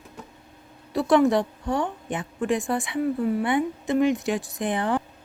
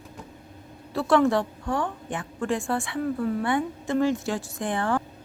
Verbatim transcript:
뚜껑 덮어 약불에서 삼 분만 뜸을 들여주세요.